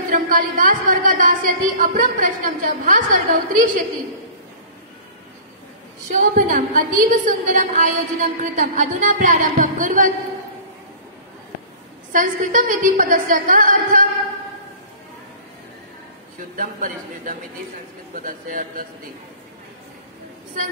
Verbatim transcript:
चित्रम कालिदास वर्ग दास्यति अपरम प्रश्नम च भास्वर्ग उत्रिष्यति। शोभनम अतीव सुंदरम आयोजनम कृतम अधुना प्रारंभम कुर्वन्तु। संस्कृतम इति पदस्य का अर्थ? शुद्धम परिष्कृतम इति संस्कृत पदस्य अर्थ अस्ति।